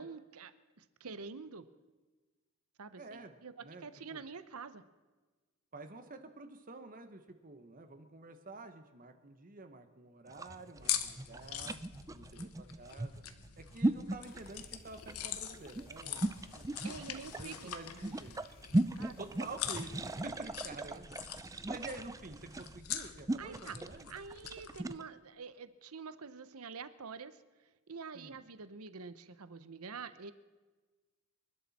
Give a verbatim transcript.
Não ca querendo, sabe, assim, e eu É, tô aqui né, quietinha na tipo minha casa. faz uma certa produção, né, do tipo, né, vamos conversar, a gente marca um dia, marca um horário, marca um lugar, pra você vir pra casa. É que ele não estava entendendo que ele estava saindo com uma brasileira, né, Sim, mas isso não é difícil. Total foi isso. Caramba. Mas e aí, no fim, você conseguiu? Você acabou Aí tá, conseguindo? aí teve uma eh eh, tinha umas coisas, assim, aleatórias, e aí a Hum. vida do imigrante que acabou de migrar, ele